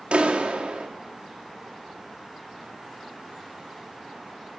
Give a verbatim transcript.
(no speech)